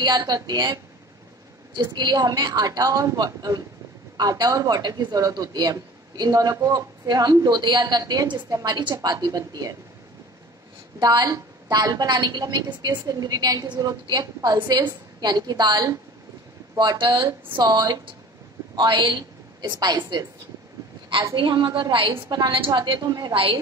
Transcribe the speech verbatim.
तैयार करते हैं, जिसके लिए हमें आटा और आटा और वाटर की ज़रूरत होती है। इन दोनों को फिर हम डो तैयार करते हैं, जिससे हमारी चपाती बनती है। दाल दाल बनाने के लिए हमें किस किस इंग्रेडिएंट की ज़रूरत होती है? पल्सेस यानी कि दाल, वाटर, सॉल्ट, ऑयल, स्पाइसेस। ऐसे ही हम अगर राइस बनाना चाहते हैं तो हमें राइस